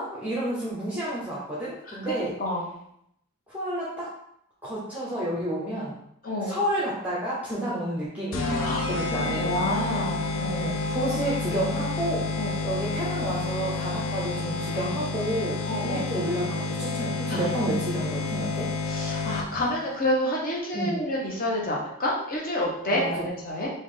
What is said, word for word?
이러면서 좀 무시하면서 왔거든? 근데 어. 쿠알라 딱 거쳐서 여기 오면 어. 서울 갔다가 부산 오는 느낌이야. 그러니까 와. 도시 구경하고 어. 여기 태릉 와서 바닷가도 좀 구경하고 어. 이렇게 올라가고 추천해. 몇 번 며칠 정도 했는데? 아 가면은 그래도 한 일주일은 음. 있어야 되지 않을까? 일주일 어때? 베네치아에?